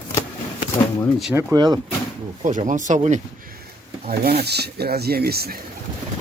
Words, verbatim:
Sabunun içine koyalım. Bu kocaman sabuni. Hayvan aç. Biraz yem yesin.